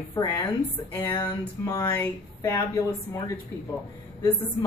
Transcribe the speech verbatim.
friends and my fabulous mortgage people. This is my